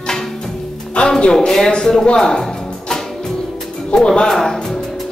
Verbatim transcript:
I'm your answer to why. Who am I?